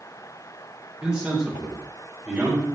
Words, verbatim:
Insensibly, the young